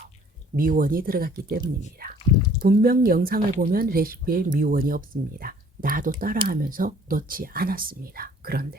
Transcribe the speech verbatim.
미원이 들어갔기 때문입니다. 분명 영상을 보면 레시피에 미원이 없습니다. 나도 따라하면서 넣지 않았습니다. 그런데